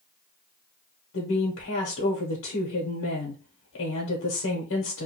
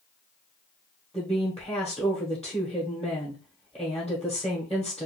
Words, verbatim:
The beam passed over the two hidden men, and at the same instant